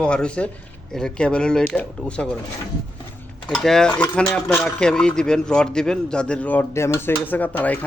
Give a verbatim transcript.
ব্যবহার হয়েছে। এটা কেবল হলো এটা ওটা উঁচা করে এটা এখানে আপনারা ই দিবেন, রড দিবেন, যাদের রড ড্যামেজ হয়ে গেছে তারা এখানে